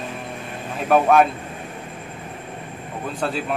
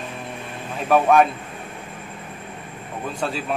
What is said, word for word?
mahibaw-an o kung sa mga